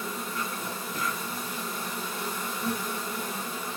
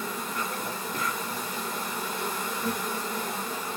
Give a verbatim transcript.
(no speech)